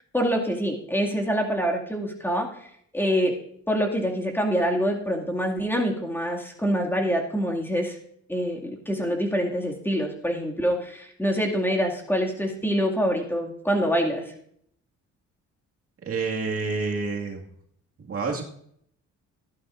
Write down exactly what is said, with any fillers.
Por lo que sí, es esa la palabra que buscaba, eh, por lo que ya quise cambiar algo de pronto más dinámico, más, con más variedad, como dices, eh, que son los diferentes estilos. Por ejemplo, no sé, tú me dirás, ¿cuál es tu estilo favorito cuando bailas? Eh, bueno, es